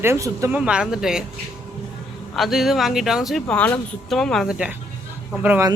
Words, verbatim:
Time சுத்தமாக மறந்துட்டேன். அது இது வாங்கிட்டு வாங்க சொல்லி பாலம் சுத்தமாக மறந்துட்டேன். அப்புறம் வந்து